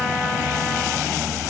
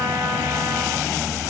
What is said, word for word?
(no speech)